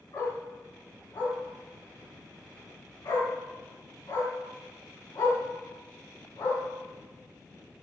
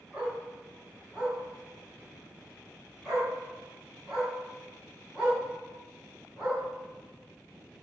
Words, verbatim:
(no speech)